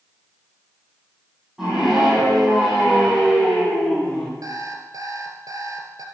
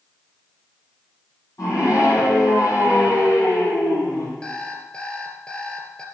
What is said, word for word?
(no speech)